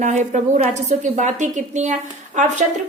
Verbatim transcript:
है। प्रभु राक्षसों की बात ही कितनी है। आप शत्रु